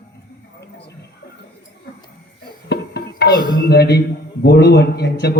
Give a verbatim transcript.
सुंदरी बोळवण यांच्या